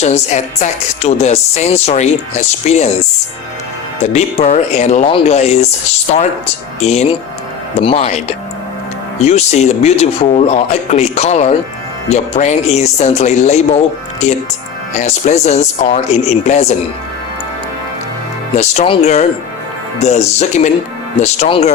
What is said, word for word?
attack to the sensory experience. The deeper and longer is stored in the mind. You see the beautiful or ugly color, your brain instantly labels it as pleasant or unpleasant. The stronger the judgment, the stronger